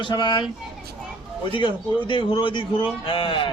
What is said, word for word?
সবাই ওইদিকে ওইদিকে ঘুরো ওইদিকে ঘুরো হ্যাঁ